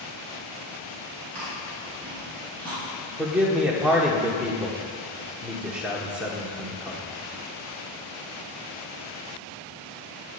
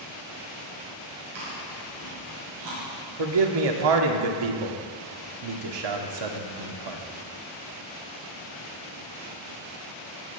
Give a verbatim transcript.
Forgive me at parting, good people, Mitya shouted suddenly from the cart.